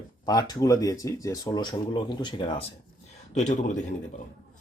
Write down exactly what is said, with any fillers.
পার্টগুলো দিয়েছি, যে সলিউশনগুলো কিন্তু সেখানে আছে। তো এটাও তোমরা দেখে নিতে পারো।